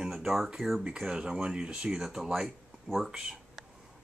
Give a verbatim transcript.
in the dark here because I wanted you to see that the light works.